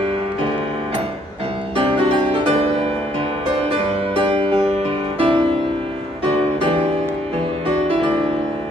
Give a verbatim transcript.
(no speech)